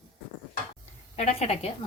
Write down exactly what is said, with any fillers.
ഇടയ്ക്കിടയ്ക്ക്